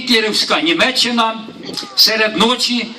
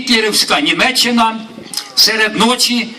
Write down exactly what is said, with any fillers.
Гітлерівська Німеччина серед ночі